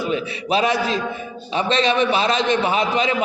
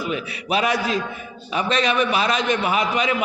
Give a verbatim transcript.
महाराज जी हम कहेंगे हमें महाराज में महात्मा ने